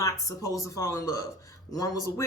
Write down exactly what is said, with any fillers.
not supposed to fall in love. One was a witch.